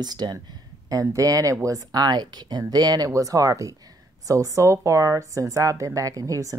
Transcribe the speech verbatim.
Houston, and then it was Ike, and then it was Harvey. So, so far since I've been back in Houston,